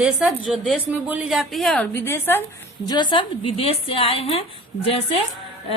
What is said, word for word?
देशज जो देश में बोली जाती है और विदेशज जो शब्द विदेश से आए हैं, जैसे